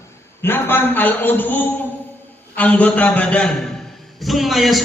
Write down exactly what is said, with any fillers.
Napa al-udhu, anggota badan. Tsumma